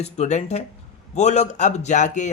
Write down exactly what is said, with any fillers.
student है वो लोग अब जाके